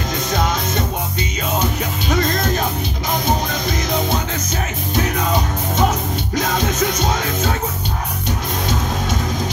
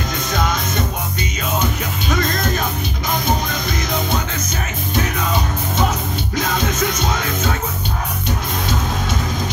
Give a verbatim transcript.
Shots of what beyond you. Let me hear ya. I wanna be the one to say, you know, uh, now this is what it's like.